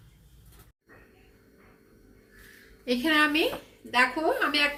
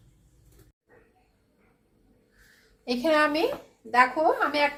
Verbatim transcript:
এখানে আমি দেখো আমি এক